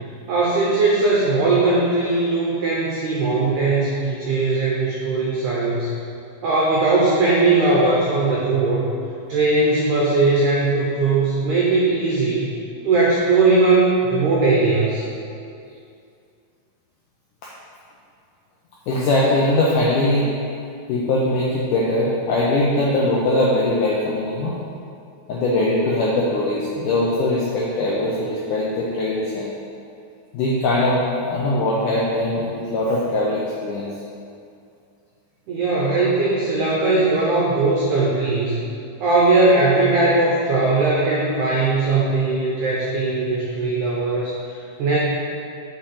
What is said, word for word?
Uh, since it's a small country, you can see mountains, beaches, and historic sites uh, without spending hours on the road. Trains, buses, and tuk-tuks make it easy to explore even remote areas. Exactly, and the friendly people make it better. I read that the locals are very welcoming, you know, and they're ready to help the tourists. They also respect elders who respect the tradition. This kind of you know what help them with lot of travel experience. Yeah, I think Sri Lanka is one of those countries uh, where every type of traveler can find something interesting: history lovers,